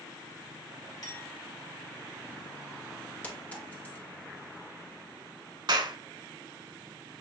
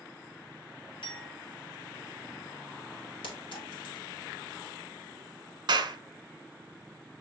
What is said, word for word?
(no speech)